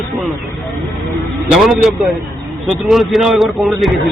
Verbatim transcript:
জামানত জব্দ হয়, শত্রুঘ্ন সিনহাও একবার কংগ্রেস লিখেছিল।